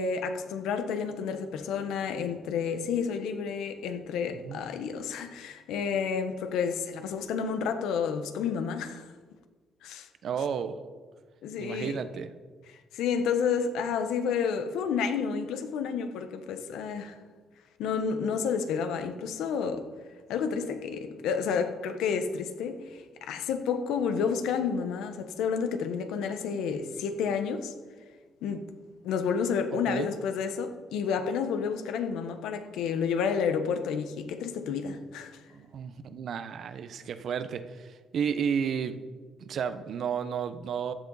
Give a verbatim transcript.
eh, acostumbrarte a ya no tener esa persona, entre sí, soy libre, entre ay Dios, eh, porque se la pasó buscándome un rato, buscó mi mamá. Oh, Sí, imagínate. sí, entonces, ah, sí, fue, fue un año, incluso fue un año porque pues ah, no, no se despegaba. Incluso algo triste que, o sea, creo que es triste. Hace poco volvió a buscar a mi mamá, o sea, te estoy hablando de que terminé con él hace siete años. Mm, Nos volvimos a ver Ok. una vez después de eso y apenas volvió a buscar a mi mamá para que lo llevara al aeropuerto y dije, qué triste tu vida. Nice, qué fuerte. Y, y, o sea, no, no, no.